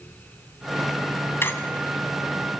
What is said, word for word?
(no speech)